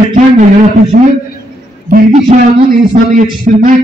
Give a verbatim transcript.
Erken ve yaratıcı bilgi çağının insanı yetiştirmek